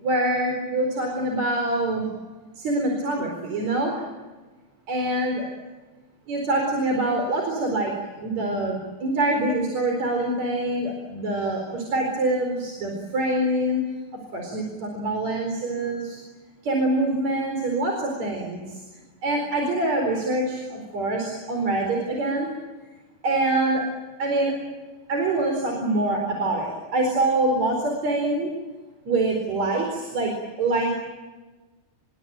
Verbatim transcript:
where we were talking about cinematography, you know? And you talked to me about lots of stuff like the entire visual storytelling thing, the perspectives, the framing. Of course, we need to talk about lenses, camera movements, and lots of things. And I did a research, of course, on Reddit again. And I mean, I really want to talk more about it. I saw lots of things with lights, like light